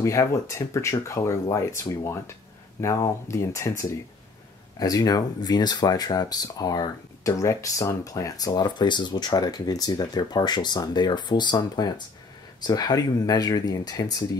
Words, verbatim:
We have what temperature, color, lights we want. Now the intensity. As you know, Venus flytraps are direct sun plants. A lot of places will try to convince you that they're partial sun. They are full sun plants. So how do you measure the intensity